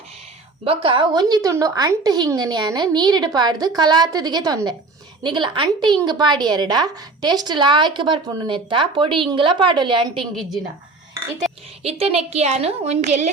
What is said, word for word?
ಬೊಕ ಒಂಜಿ ತುಂಡು ಅಂಟು ಹಿಂಗೆ ನಾನು ನೀರಿಡು ಪಾಡ್ದು ಕಲಾತದಿಗೆ ತೊಂದೆ ನಿಗಲ ಅಂಟು ಹಿಂಗೆ ಪಾಡಿ ಎರಡ ಟೇಸ್ಟ್ ಲಾಯ್ಕೆ ಬರ್ಪುಂಡು ನೆತ್ತ ಪೊಡಿ ಹಿಂಗಲ ಪಾಡೋಲಿ ಅಂಟು ಹಿಂಗೆ ಇಜ್ಜಿನ ಇತ್ತೆ ಇತ್ತೆ ನೆಕ್ಕಿ ನಾನು ಒಂಜಿ ಎಲೆ